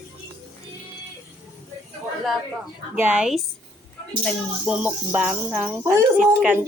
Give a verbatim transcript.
Guys, nagbumukbang ng pansit canton.